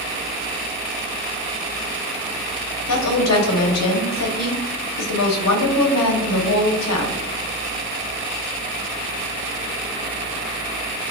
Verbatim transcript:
That old gentleman, Jim, said he, is the most wonderful man in the whole town.